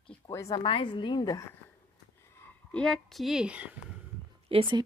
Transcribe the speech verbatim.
Que coisa mais linda. E aqui, esse